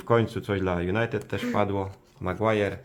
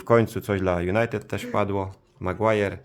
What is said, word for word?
W końcu coś dla United też padło. Maguire.